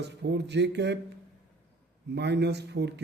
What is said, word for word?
four j cap minus four k